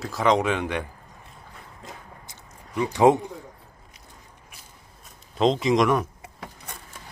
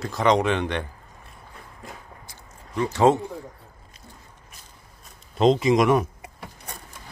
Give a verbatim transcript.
가라고 그러는데 더, 더 웃긴 거는